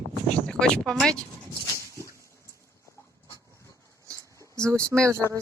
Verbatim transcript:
Ти хочеш помити? З гусьми вже роз...